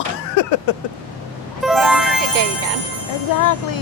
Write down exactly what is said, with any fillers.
Perfect day again. Exactly.